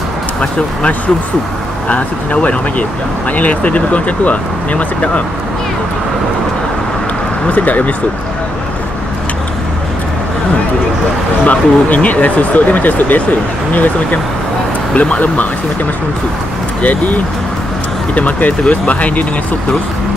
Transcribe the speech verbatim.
Mushroom, mushroom soup. Ah, sup cendawan orang panggil. Ya. Mak yang rasa dia berkurang macam tu lah. Memang sedap lah. Memang sedap dia punya sup. Hmm. Sebab aku ingat rasa sup dia macam sup biasa. Ini rasa macam berlemak-lemak, macam macam mushroom soup. Jadi kita makan terus, bahan dia dengan sup terus.